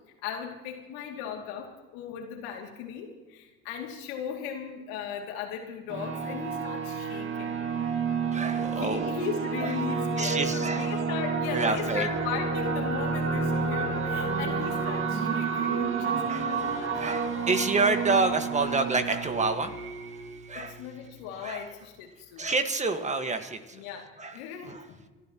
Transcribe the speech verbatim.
I would pick my dog up over the balcony and show him uh, the other two dogs, and he starts shaking. He, Oh, he's really scared. So she's they start, yeah, they start afraid. barking the moment they see him, and he starts shaking just like that. Is your dog a small dog like a chihuahua? It's not a chihuahua, it's a shih tzu. Shih Tzu. Oh yeah, Shih Tzu. Yeah.